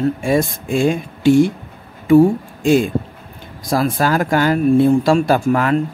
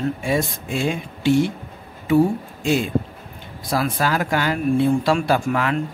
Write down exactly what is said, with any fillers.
S A T to ए संसार का न्यूनतम तापमान